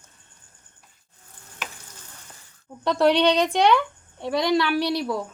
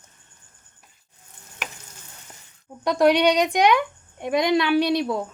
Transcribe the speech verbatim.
পুরটা তৈরি হয়ে গেছে, এবারে নামিয়ে নিব।